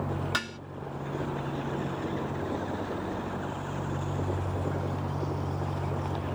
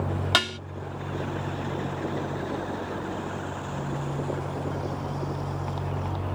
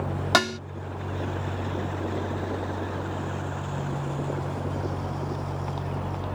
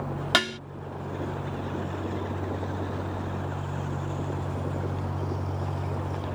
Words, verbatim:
(no speech)